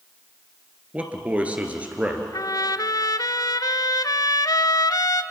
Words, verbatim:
What the boy says is correct.